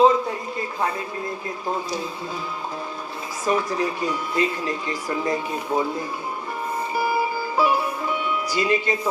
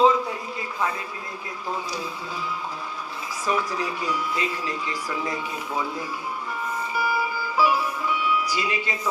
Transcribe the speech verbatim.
तौर तरीके खाने पीने के, तौर तरीके सोचने के, देखने के, सुनने के, बोलने के, जीने के